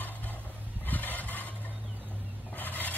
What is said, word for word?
(no speech)